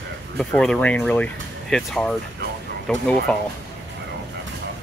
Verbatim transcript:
before the rain really hits hard. Don't know if I'll